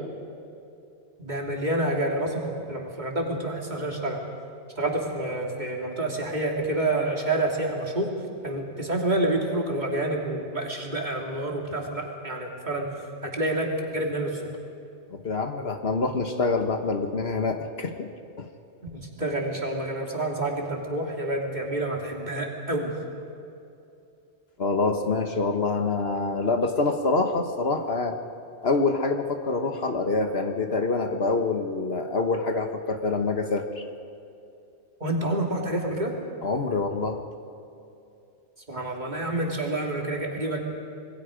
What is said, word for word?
ده مليانه اجانب. أنا اصلا لما في الغردقه كنت رايح اصلا عشان اشتغل، اشتغلت في في منطقه سياحيه كده، شارع سياحي مشهور، كان تسعين في المية اللي بيدخلوا كانوا اجانب وبقشيش بقى نار وبتاع، فلا يعني فعلا هتلاقي هناك جانب من السوق. طب يا عم ده احنا نروح نشتغل بقى احنا الاتنين هناك. تشتغل ان شاء الله. انا بصراحه انصحك جدا تروح، هي بلد جميله وهتحبها قوي. خلاص ماشي والله. انا لا بس انا الصراحه الصراحه يعني اول حاجه بفكر اروح على الارياف، يعني دي تقريبا هتبقى اول اول حاجه هفكر فيها لما اجي اسافر. وانت عمرك ما رحت عارف قبل كده؟ عمري والله. سبحان الله. لا يا عم ان شاء الله انا كده اجيبك